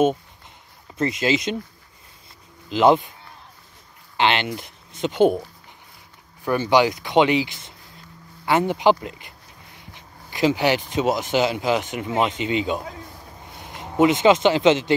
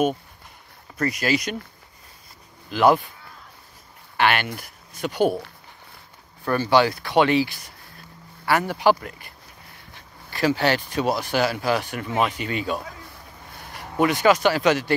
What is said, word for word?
appreciation, love and support from both colleagues and the public compared to what a certain person from I T V got. We'll discuss that in further detail.